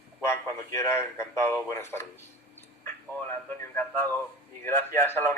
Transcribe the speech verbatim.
Juan, cuando quiera, encantado, buenas tardes. Hola Antonio, encantado. Y gracias a la